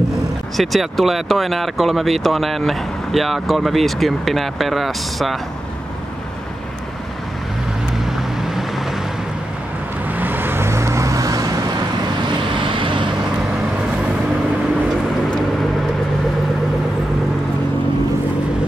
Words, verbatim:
Sitten sieltä tulee toinen R kolmekymmentäviisi ja kolmesataaviisikymmentä perässä.